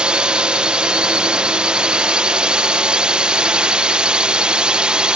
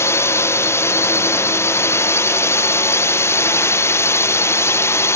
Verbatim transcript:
(no speech)